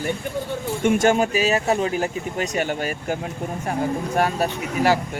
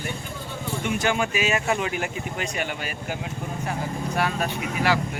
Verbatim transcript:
तुमच्या मते या कालवडीला किती पैसे यायला पाहिजेत कमेंट करून सांगा. तुमचा अंदाज किती लागतोय